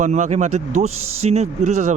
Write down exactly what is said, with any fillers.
नुवाखै माथो दसेनो रोजा जाबाय।